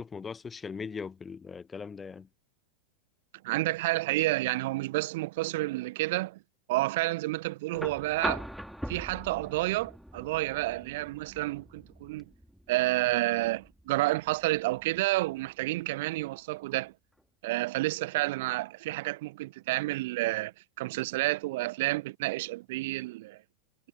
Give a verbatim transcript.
في موضوع السوشيال ميديا وفي الكلام ده يعني. عندك حق الحقيقة، يعني هو مش بس مقتصر لكده، هو فعلا زي ما انت بتقول، هو بقى في حتى قضايا قضايا بقى اللي هي مثلا ممكن تكون آه، جرائم حصلت او كده، ومحتاجين كمان يوثقوا ده. آه، فلسه فعلا ع- في حاجات ممكن تتعمل آه، كمسلسلات وافلام بتناقش قد ايه